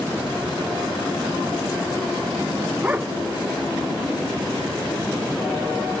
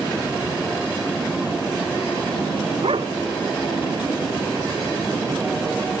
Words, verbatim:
(no speech)